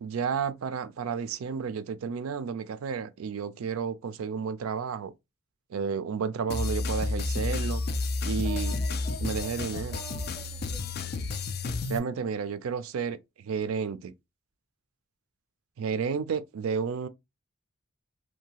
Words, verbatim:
Ya para, para diciembre yo estoy terminando mi carrera y yo quiero conseguir un buen trabajo, eh, un buen trabajo donde yo pueda ejercerlo y me deje dinero. Realmente, mira, yo quiero ser gerente, gerente de un,